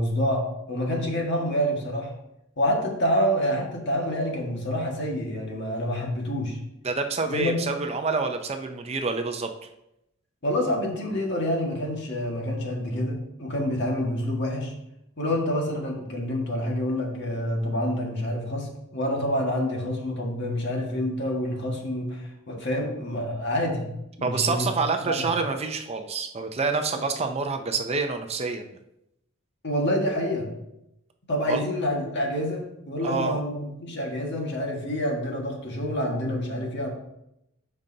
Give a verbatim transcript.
وصداع، وما كانش جايب همه يعني بصراحه. وحتى التعامل حتى التعامل يعني كان بصراحه سيء، يعني ما انا ما حبيتهوش. ده ده بسبب زي ايه؟ ما بسبب العملاء ولا بسبب المدير ولا ايه بالظبط؟ والله صعب، التيم ليدر يعني ما كانش ما كانش قد كده، وكان بيتعامل باسلوب وحش. ولو انت مثلا كلمته على حاجه يقول لك آه، طب عندك مش عارف خصم، وانا طبعا عندي خصم، طب مش عارف انت والخصم. فاهم؟ ما- عادي مش فبتصفصف على اخر الشهر ما فيش خالص، فبتلاقي نفسك اصلا مرهق جسديا ونفسيا. والله دي حقيقه. طب وال... عايزين نعدل اجازه، يقول لك ما اه. هو مفيش اجازه، مش عارف ايه، عندنا ضغط شغل، عندنا مش عارف ايه.